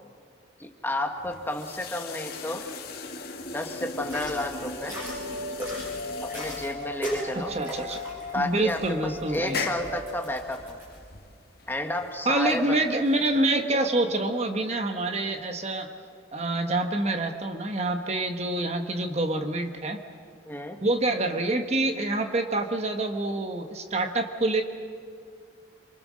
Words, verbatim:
कि आप कम से कम नहीं तो दस से पंद्रह लाख रुपए अपने जेब में लेके चलो। अच्छा अच्छा ताकि आपके पास एक साल तक का बैकअप हो। एंड आप हाँ लाइक मैं मैं मैं क्या सोच रहा हूँ अभी ना, हमारे ऐसा जहाँ पे मैं रहता हूँ ना, यहाँ पे जो यहाँ की जो गवर्नमेंट है वो क्या कर रही है कि यहाँ पे काफी ज्यादा वो स्टार्टअप को ले